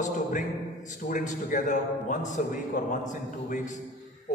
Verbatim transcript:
to bring students together once a week or once in two weeks